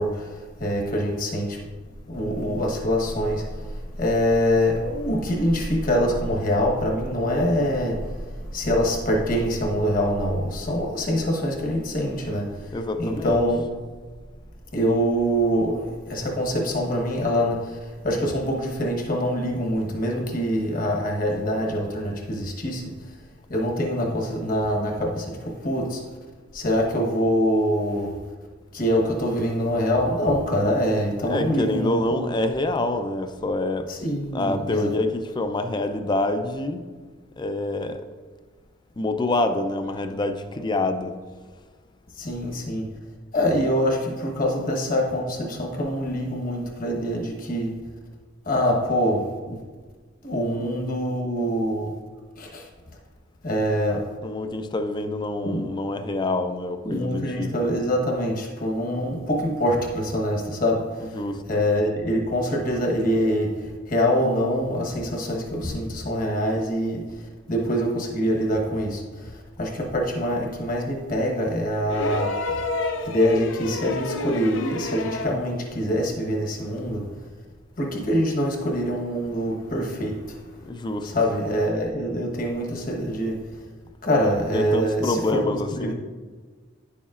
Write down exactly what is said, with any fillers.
é, que a gente sente o, o, as relações. É, o que identifica elas como real, para mim, não é se elas pertencem ao mundo real ou não. São as sensações que a gente sente, né? Exatamente. Então, eu, essa concepção para mim, ela, eu acho que eu sou um pouco diferente, que eu não ligo muito. Mesmo que a, a realidade, a alternativa existisse, eu não tenho na, na, na cabeça, tipo, putz, será que eu vou... que é o que eu tô vivendo não é real? Não, cara, é... Então, é, querendo ou não, é real, né? Só é... Sim. A teoria é que, tipo, é uma realidade é, modulada, né? Uma realidade criada. Sim, sim. É, e eu acho que por causa dessa concepção que eu não ligo muito pra ideia de que, ah, pô, o mundo... É, o mundo que a gente está vivendo não, não é real, não é o que a gente tá, exatamente, tipo, não, pouco importa, pra ser honesto, sabe? É, ele com certeza, ele é real ou não, as sensações que eu sinto são reais e depois eu conseguiria lidar com isso. Acho que a parte mais, que mais me pega é a ideia de que se a gente escolheria, se a gente realmente quisesse viver nesse mundo, por que, que a gente não escolheria um mundo perfeito? Justo. Sabe, é, eu, eu tenho muita sede de... Cara, é, tem tantos problemas for... assim.